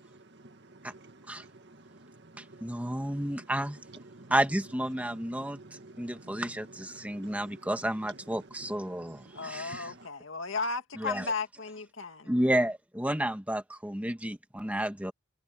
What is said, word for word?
No, ah, at this moment I'm not in the position to sing now because I'm at work. So Oh, okay. Well, you'll have to come yeah, back when you can. yeah. When I'm back home, maybe when I have the